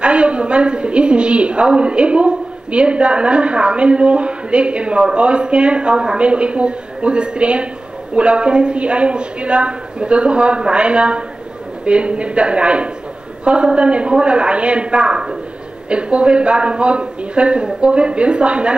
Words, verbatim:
اي ابنورماليتي في الاي سي جي او الايكو بيبدا ان انا هعمل له ليج ام ار اي سكان او هعمل له ايكو وذ سترين، ولو كانت في اي مشكله بتظهر معانا بنبدا نعالج، خاصه ان هو لو العيان بعد الكوفيد بعد ما هو بيخف من الكوفيد بينصح ان انا